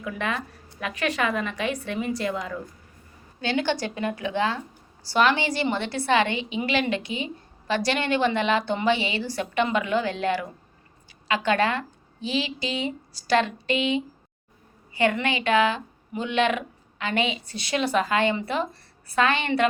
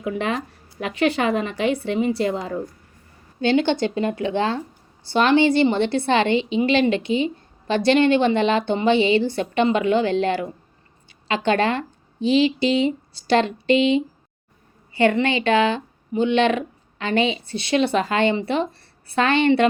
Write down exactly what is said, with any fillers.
లేకుండా లక్ష్య సాధనకై శ్రమించేవారు. వెనుక చెప్పినట్లుగా స్వామీజీ మొదటిసారి ఇంగ్లండ్కి పద్దెనిమిది వందల తొంభై ఐదు సెప్టెంబర్లో వెళ్ళారు. అక్కడ ఈటీ స్టర్టీ, హెర్నైటా, ముల్లర్ అనే శిష్యుల సహాయంతో సాయంత్రం